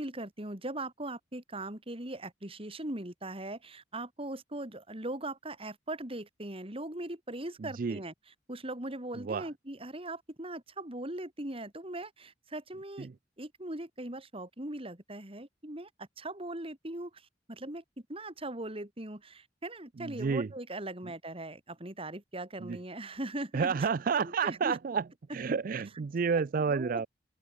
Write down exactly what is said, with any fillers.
Feel करती हूँ जब आपको आपके काम के लिए एप्रिशिएशन मिलता है, आपको उसको ज लोग आपका एफर्ट देखते हैं, लोग मेरी प्रेज़ करते जी, हैं। कुछ लोग मुझे बोलते वाह! हैं कि अरे आप कितना अच्छा बोल लेती हैं। तो मैं सच में जी, एक मुझे कई बार शॉकिंग भी लगता है कि मैं अच्छा बोल लेती हूँ, मतलब मैं कितना अच्छा बोल लेती हूँ, है ना? चलिए जी। वो तो एक अलग मैटर है, अपनी तारीफ़ क्या जी। करनी है। ठीक है। जी, मैं समझ रहा तो हूँ।